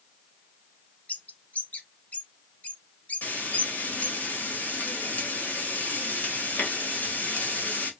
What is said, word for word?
(no speech)